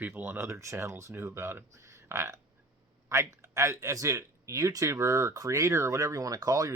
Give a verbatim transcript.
people on other channels knew about him. I, I, as a YouTuber or creator or whatever you want to call yourself,